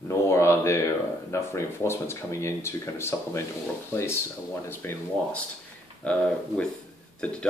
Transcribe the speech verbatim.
nor are there enough reinforcements coming in to kind of supplement or replace what has been lost. Uh, with the